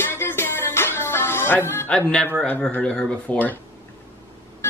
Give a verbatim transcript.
I've I've never ever heard of her before.